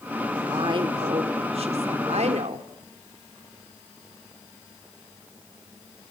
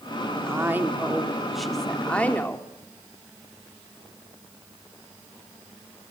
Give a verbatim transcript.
I know, she said, I know.